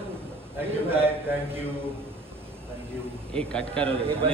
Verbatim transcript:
Thank you guys, thank you thank you. एक cut करो।